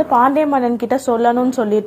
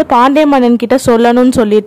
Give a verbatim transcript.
பாண்டிய மன்னன் கிட்ட சொல்லணும்னு சொல்லி